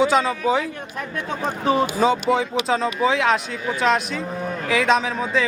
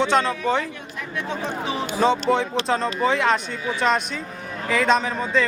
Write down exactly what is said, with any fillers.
পঁচানব্বই, নব্বই, পঁচানব্বই, আশি, পঁচাশি এই দামের মধ্যে